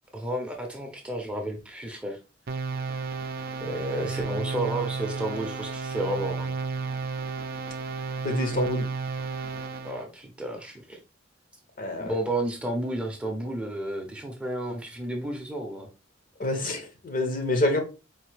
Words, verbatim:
Rome, attends, putain, je me rappelle plus, frère. Euh, c'est vraiment soit Rome, soit Istanbul, je pense que c'est vraiment Rome. C'était Istanbul. Ah putain, je suis. Bon, Euh, en parlant d'Istanbul, dans Istanbul, euh, t'es chaud, on se met un petit film des boules ce soir ou pas? vas-y, vas-y, mais chacun.